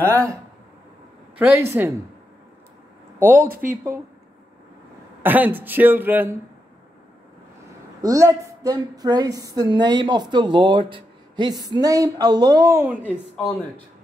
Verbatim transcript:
Uh, praise Him. Old people and children, let them praise the name of the Lord. His name alone is honored.